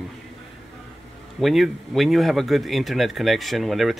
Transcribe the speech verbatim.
when you when you have a good internet connection, when everything